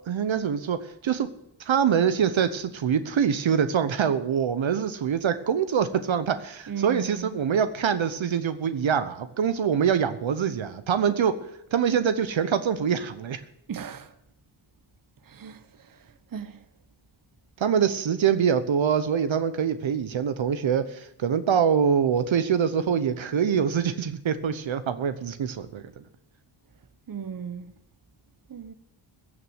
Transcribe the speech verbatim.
应该怎么说？就是他们现在是处于退休的状态，我们是处于在工作的状态，嗯、所以其实我们要看的事情就不一样啊。工作我们要养活自己啊，他们就他们现在就全靠政府养了呀。他们的时间比较多，所以他们可以陪以前的同学，可能到我退休的时候也可以有时间去陪同学吧，我也不清楚这个真的。嗯。